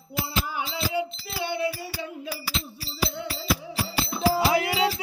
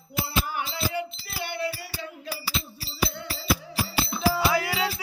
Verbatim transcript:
ஆயிரத்தி